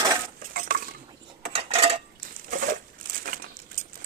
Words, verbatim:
(no speech)